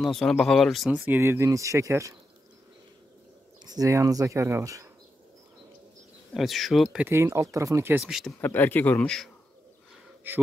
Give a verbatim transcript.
Ondan sonra baha kalırsınız. Yedirdiğiniz şeker size yanınıza kar kalır. Evet, şu peteğin alt tarafını kesmiştim. Hep erkek örmüş.